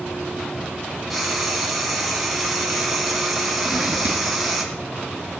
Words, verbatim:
(no speech)